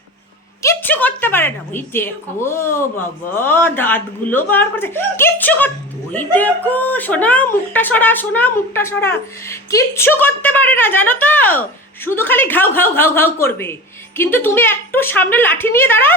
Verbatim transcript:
কিচ্ছু করতে পারে না। ওই দেখো বাবা দাঁতগুলো বার করছে, কিচ্ছু করতে, ওই দেখো সোনা মুখটা সরা, সোনা মুখটা সরা, কিচ্ছু করতে পারে না জানো তো, শুধু খালি ঘাউ ঘাউ ঘাউ ঘাউ করবে। কিন্তু তুমি একটু সামনে লাঠি নিয়ে দাঁড়াও,